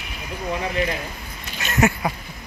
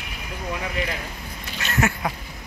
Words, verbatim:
owner లేడా